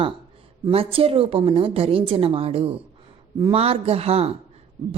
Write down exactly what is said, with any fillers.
మత్స్య రూపమును ధరించినవాడు. మార్గః